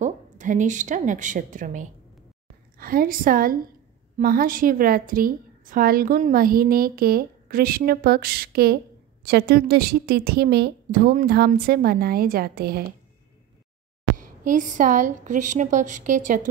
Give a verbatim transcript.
वो धनिष्ठा नक्षत्र में। हर साल महाशिवरात्रि फाल्गुन महीने के कृष्ण पक्ष के चतुर्दशी तिथि में धूमधाम से मनाए जाते हैं। इस साल कृष्ण पक्ष के चतुर्दशी